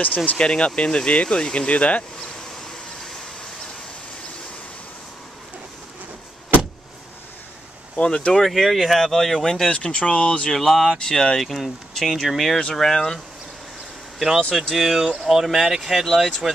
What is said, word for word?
Distance getting up in the vehicle, you can do that. On the door here you have all your windows controls, your locks, yeah, you can change your mirrors around. You can also do automatic headlights where